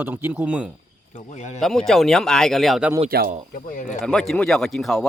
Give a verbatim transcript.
ต้องกินคู่มือแต่หมู่เจ้าเหนียมอายก็แล้วแต่หมู่เจ้าคันบ่กินหมู่เจ้าก็กินข้าว